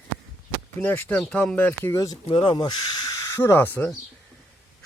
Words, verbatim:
Güneşten tam belki gözükmüyor ama şurası